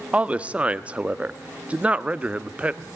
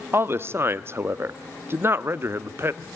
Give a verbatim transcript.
All this science, however, did not render him a pet